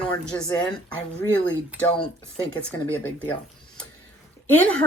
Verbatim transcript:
oranges in, I really don't think it's going to be a big deal. In her